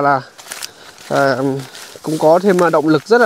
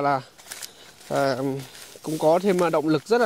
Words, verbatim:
là à, cũng có thêm động lực rất là